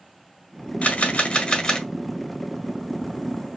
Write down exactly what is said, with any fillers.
(no speech)